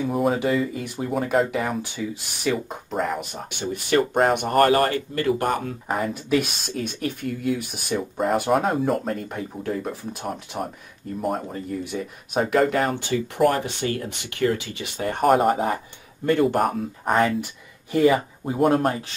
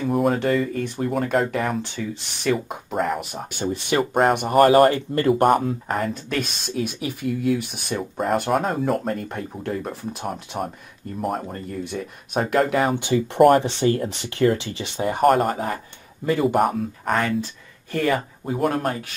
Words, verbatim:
we want to do is we want to go down to Silk Browser. So with Silk Browser highlighted, middle button, and this is if you use the Silk Browser. I know not many people do, but from time to time you might want to use it. So go down to privacy and security just there, highlight that, middle button, and here we want to make